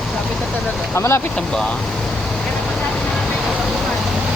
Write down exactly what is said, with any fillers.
Malapit na talaga. Ah, malapit na ba?